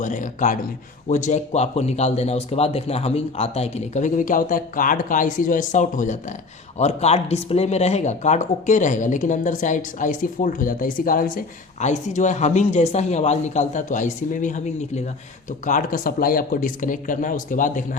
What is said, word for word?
रहेगा कार्ड में, वो जैक को आपको निकाल देना। उसके बाद देखना हमिंग आता है कि नहीं। कभी कभी क्या होता है कार्ड का आईसी जो है शॉर्ट हो जाता है और कार्ड डिस्प्ले में रहेगा, कार्ड ओके रहेगा, लेकिन अंदर से आईसी फॉल्ट हो जाता है। इसी कारण से आईसी जो है हमिंग जैसा ही आवाज़ निकालता है तो आईसी में भी हमिंग निकलेगा। तो कार्ड का सप्लाई आपको डिस्कनेक्ट करना है। उसके बाद देखना